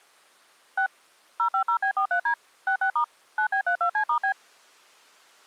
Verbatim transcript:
(no speech)